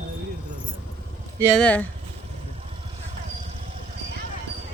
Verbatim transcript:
எதை